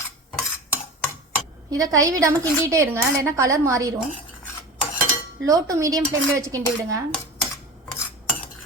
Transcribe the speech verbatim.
இதை கைவிடாமல் கிண்டிகிட்டே இருங்க, இல்லைன்னா கலர் மாறிடும். லோ டு மீடியம் ஃப்ளேமில் வச்சு கிண்டி விடுங்க.